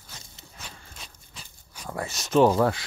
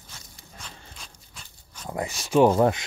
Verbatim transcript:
Aber ist doch was.